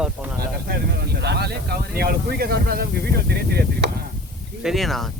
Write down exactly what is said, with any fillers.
சரியாண்ணா